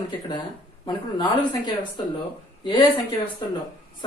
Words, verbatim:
ఇక్కడ మనకు నాలుగు సంఖ్యా వ్యవస్థల్లో ఏ ఏ సంఖ్యా వ్యవస్థల్లో